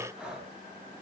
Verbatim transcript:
(no speech)